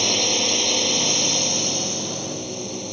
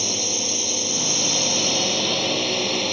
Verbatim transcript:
(no speech)